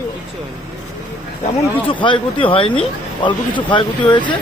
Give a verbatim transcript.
তেমন কিছু ক্ষয়ক্ষতি হয়নি, অল্প কিছু ক্ষয়ক্ষতি হয়েছে।